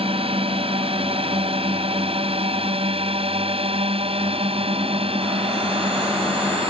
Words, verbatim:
(no speech)